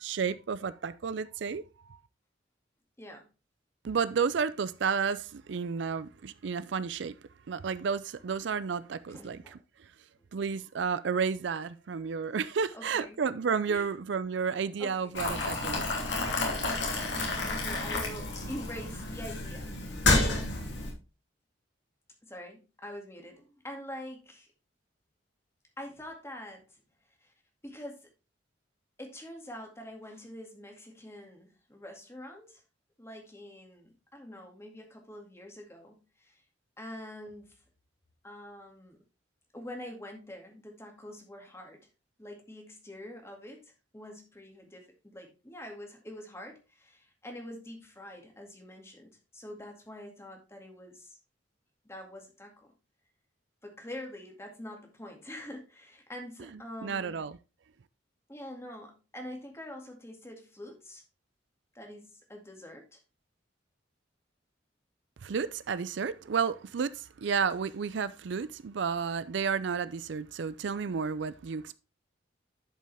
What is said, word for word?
shape of a taco, let's say. Yeah. But those are tostadas in a in a funny shape. Not- Like those those are not tacos. Like please uh, erase that from your Okay. from, from your from your idea of what a Okay. taco is. Okay, I will erase the idea. Sorry, I was muted. And like, I thought that because it turns out that I went to this Mexican restaurant like in, I don't know, maybe a couple of years ago. And um when I went there, the tacos were hard. Like the exterior of it was pretty diff- like yeah, it was it was hard, and it was deep fried as you mentioned. So that's why I thought that it was that was a taco. But clearly that's not the point. and Not at um all. yeah, no. And I think I also tasted flutes. That is a dessert. Flutes, a dessert? Well, flutes, yeah, we, we have flutes, but they are not a dessert. So tell me more what you